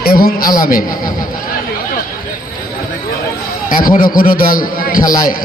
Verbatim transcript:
এবং আলামিন। এখনো কোনো দল খেলায়